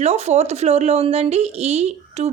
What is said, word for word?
లో ఫోర్త్ ఫ్లోర్లో ఉందండి ఈ టూ